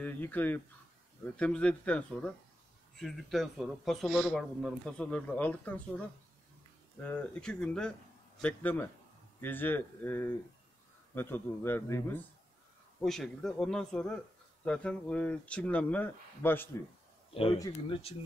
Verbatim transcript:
Yıkayıp temizledikten sonra, süzdükten sonra, pasoları var bunların, pasolarını aldıktan sonra iki günde bekleme, gece metodu verdiğimiz, hı hı, o şekilde. Ondan sonra zaten çimlenme başlıyor. Evet. O iki günde çim